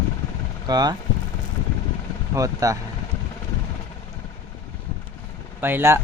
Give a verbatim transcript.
का होता है। पहला